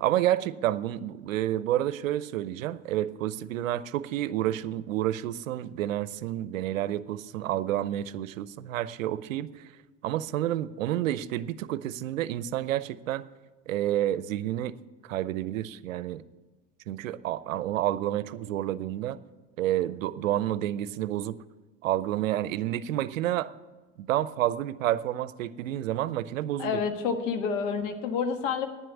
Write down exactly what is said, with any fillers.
Ama gerçekten bu, e, bu arada şöyle söyleyeceğim. Evet, pozitif bilimler çok iyi. Uğraşıl, uğraşılsın, denensin, deneyler yapılsın, algılanmaya çalışılsın. Her şeye okeyim. Ama sanırım onun da işte bir tık ötesinde insan gerçekten e, zihnini kaybedebilir. Yani çünkü a- onu algılamaya çok zorladığında e, do- doğanın o dengesini bozup algılamaya, yani elindeki makineden fazla bir performans beklediğin zaman makine bozulur. Evet, çok iyi bir örnekti. Bu arada senle